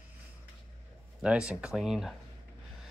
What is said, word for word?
Nice and clean.